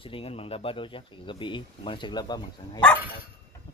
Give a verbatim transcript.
Silingan manglaba daw siya kay gabi eh. Kuman siya laba magsanghay.